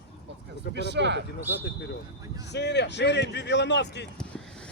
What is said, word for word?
Спешат. Шире, шире, Вилановский.